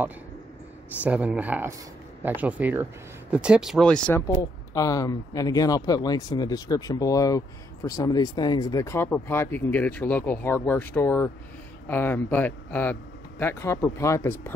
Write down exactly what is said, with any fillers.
seven and a half actual feeder. The tip's really simple, um, and again, I'll put links in the description below for some of these things. The copper pipe you can get at your local hardware store, um, but uh, that copper pipe is perfect.